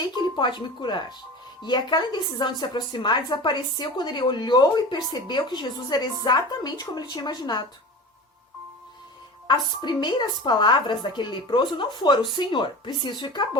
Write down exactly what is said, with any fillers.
que ele pode me curar. E aquela indecisão de se aproximar desapareceu quando ele olhou e percebeu que Jesus era exatamente como ele tinha imaginado. As primeiras palavras daquele leproso não foram: Senhor, preciso ficar bom.